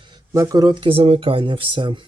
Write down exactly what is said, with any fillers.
на коротке замикання все.